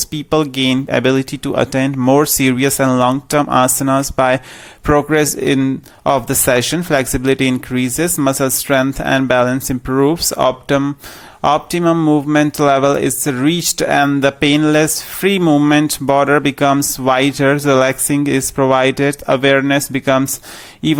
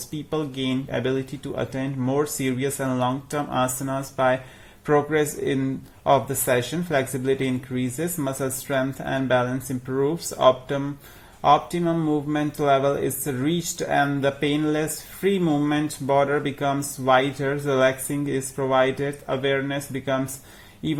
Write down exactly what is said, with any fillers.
people gain ability to attend more serious and long-term asanas by progress in of the session. Flexibility increases, muscle strength and balance improves, optim optimum movement level is reached, and the painless free movement border becomes wider. Relaxing is provided, awareness becomes even